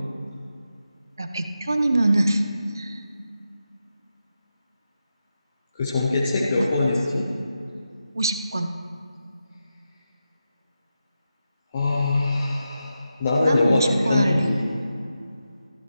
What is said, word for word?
백 편이면은 그 전께 책 몇 권이었지? 오십 권. 아... 나는 영화 백 편